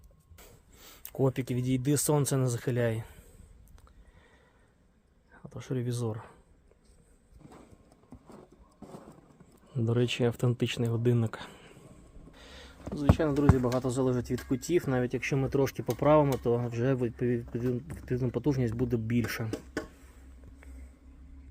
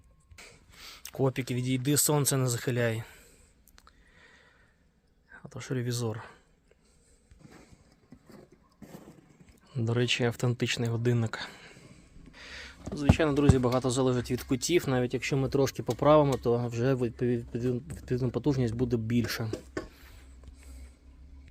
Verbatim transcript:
Копік, відійди, сонце не захиляй. А то ж ревізор. До речі, автентичний годинник. Звичайно, друзі, багато залежить від кутів. Навіть якщо ми трошки поправимо, то вже відповідна потужність буде більша.